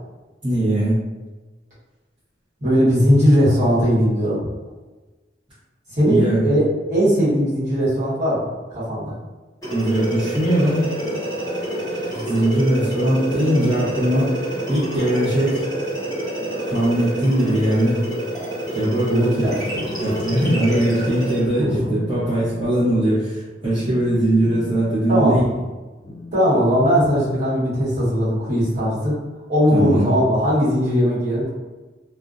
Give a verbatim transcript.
Niye? Böyle bir zincir restoranta gideyim diyorum. Senin Yani böyle en sevdiğin bir zincir restoran var mı kafanda? e, düşünüyorum. Zincir restoran deyince aklıma ilk gelecek tahmin ettiğim gibi yani kebap Burger. Burger ya da işte Popeyes falan oluyor. Başka böyle zincir restoran dediğim Tamam. ne? Tamam o zaman ben sana şimdi kanka bir test hazırladım quiz tarzı. O mu bu mu, Tamam. tamam mı? Hangi zincir yemek yerim?